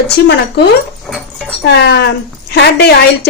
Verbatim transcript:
వచ్చి మనకు hair dye oil